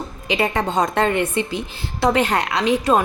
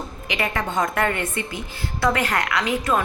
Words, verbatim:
এটা একটা ভর্তার রেসিপি। তবে হ্যাঁ, আমি একটু